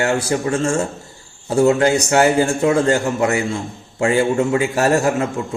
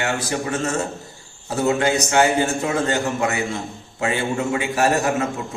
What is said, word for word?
ആവശ്യപ്പെടുന്നത്. അതുകൊണ്ട് ഇസ്രായേൽ ജനത്തോട് അദ്ദേഹം പറയുന്നു, പഴയ ഉടമ്പടി കാലഹരണപ്പെട്ടു.